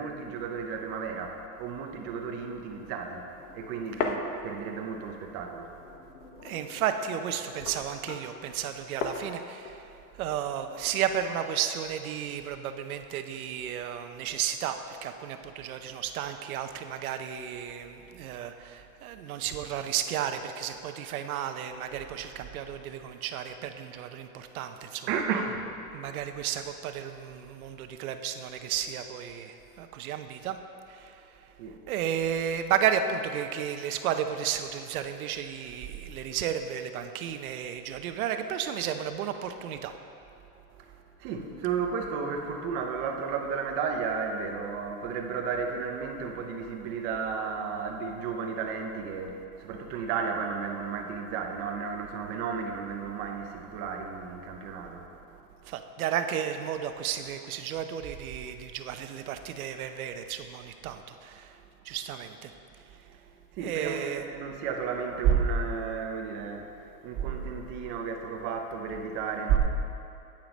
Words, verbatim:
molti giocatori della primavera o molti giocatori inutilizzati e quindi perderebbe molto lo spettacolo. E infatti io questo pensavo anche io, ho pensato che alla fine uh, sia per una questione di probabilmente di uh, necessità, perché alcuni appunto giocatori sono stanchi, altri magari uh, non si vorrà rischiare, perché se poi ti fai male magari poi c'è il campionato che deve cominciare e perdi un giocatore importante, insomma magari questa Coppa del Mondo di Clubs non è che sia poi uh, così ambita. E magari appunto che, che le squadre potessero utilizzare invece i, le riserve, le panchine, i giocatori di primavera, che però mi sembra una buona opportunità. Sì, su questo per fortuna dall'altro lato della medaglia è vero, potrebbero dare finalmente un po' di visibilità a dei giovani talenti che soprattutto in Italia poi non vengono mai utilizzati, no? Almeno che non sono fenomeni, non vengono mai messi titolari in campionato. Infatti, dare anche il modo a questi, questi giocatori di, di giocare delle partite vere, insomma, ogni tanto. Giustamente. Sì, e... non sia solamente un, eh, dire, un contentino che è stato fatto per evitare